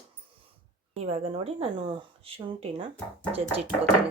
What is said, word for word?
ಇವಾಗ ನೋಡಿ ನಾನು ಶುಂಠಿನ ಜಜ್ಜಿಟ್ಕೊತೀನಿ.